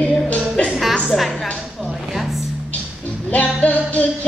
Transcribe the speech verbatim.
Past time dragonfly, yes.